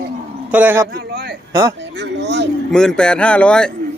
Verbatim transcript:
เท่าไรครับฮะหมื่นแปดห้าร้อย